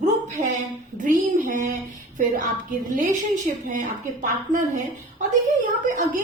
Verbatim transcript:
Group है, dream है, फिर आपके रिलेशनशिप है, आपके पार्टनर है। और देखिए यहाँ पे अगेन